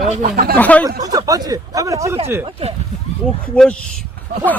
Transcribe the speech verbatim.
아이 진짜 맞지? 카메라 찍었지? 오케이. 오, 와 씨.